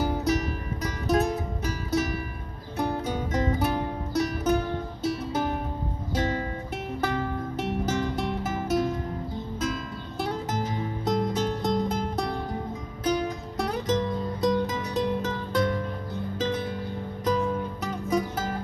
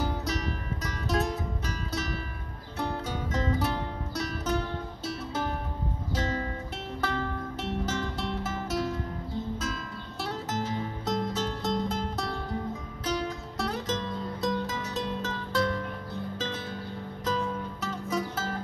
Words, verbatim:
(no speech)